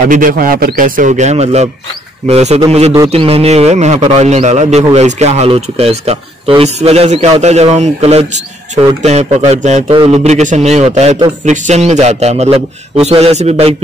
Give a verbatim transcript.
अभी देखो यहाँ पर कैसे हो गया है, मतलब वैसे तो मुझे दो तीन महीने हुए मैं यहाँ पर ऑयल नहीं डाला, देखो गाइस क्या हाल हो चुका है इसका। तो इस वजह से क्या होता है, जब हम क्लच छोड़ते हैं पकड़ते हैं तो लुब्रिकेशन नहीं होता है, तो फ्रिक्शन में जाता है, मतलब उस वजह से भी बाइक